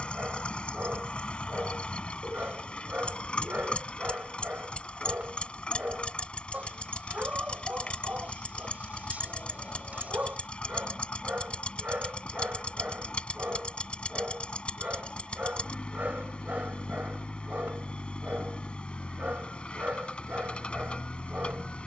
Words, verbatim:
(no speech)